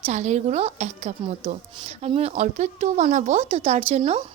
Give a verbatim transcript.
চালের গুঁড়ো এক কাপ মতো। আমি অল্প একটু বানাবো, তো তার জন্য